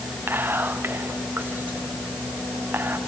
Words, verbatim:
Alchemical.